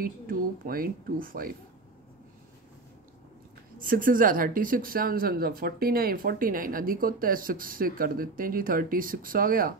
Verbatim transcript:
thirty-two point two five. Six are thirty six, seven seven are forty nine, forty nine अधिक होता है six से कर देते हैं जी, थर्टी सिक्स आ गया